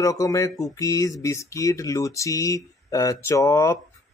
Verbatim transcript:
রকমের cookies, biscuit, লুচি, chop,